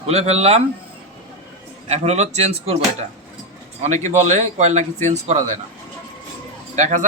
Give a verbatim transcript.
খুলে ফেললাম। এখন হলো চেঞ্জ করবো এটা। অনেকে বলে কয়েল নাকি চেঞ্জ করা যায় না, দেখা যাক।